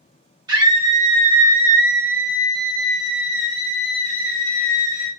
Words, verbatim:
(no speech)